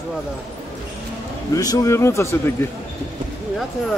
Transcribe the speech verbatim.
Решил вернуться все-таки.